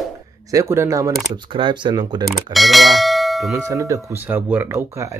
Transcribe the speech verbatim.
sai ku danna mana subscribe sannan ku danna ƙararrawa domin sanar da ku sabuwar ɗauka.